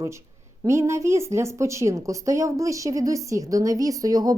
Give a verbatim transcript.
Мій навіс для спочинку стояв ближче від усіх до навісу його